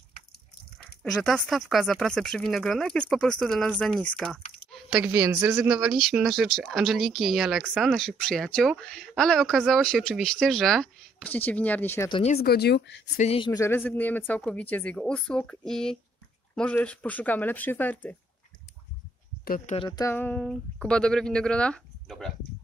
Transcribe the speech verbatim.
że ta stawka za pracę przy winogronach jest po prostu dla nas za niska. Tak więc zrezygnowaliśmy na rzecz Angeliki i Aleksa, naszych przyjaciół, ale okazało się oczywiście, że właściciel winiarni się na to nie zgodził. Stwierdziliśmy, że rezygnujemy całkowicie z jego usług i może poszukamy lepszej oferty. Ta, ta, ta, ta. Kuba, dobre winogrona? Dobre.